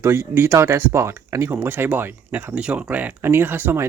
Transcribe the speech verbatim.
ตัว Digital Dashboard อันนี้ผมก็ใช้บ่อยนะครับในช่วงแรกอันนี้คัสตอมไมซ์